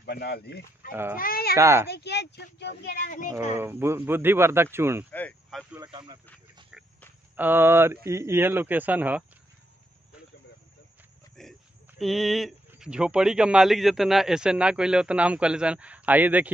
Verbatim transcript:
बना ली। का देखिए छुप छुप के रहने का बुद्धिवर्धक चूर्ण। फालतू वाला काम ना करो। और ये लोकेशन है, ई झोपड़ी का मालिक जितना ऐसे ना कोई उतना हम कहले। आइए देखिए।